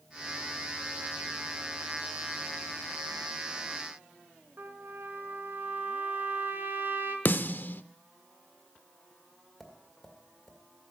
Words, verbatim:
(no speech)